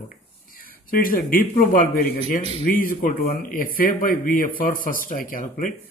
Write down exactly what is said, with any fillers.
So it's a deep pro ball bearing again. V is equal to one. F A by V F R first I calculate.